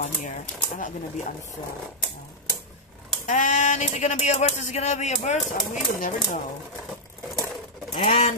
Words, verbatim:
on here. I'm not gonna be unfair. No. And is it gonna be a burst? Is it gonna be a burst? We will never know. And